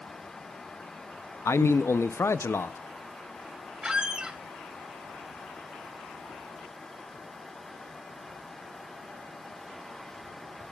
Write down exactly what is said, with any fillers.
I mean only fragile art.